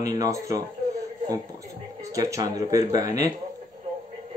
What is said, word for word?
il nostro composto, schiacciandolo per bene.